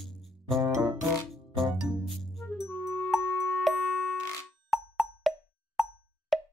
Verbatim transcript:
(no speech)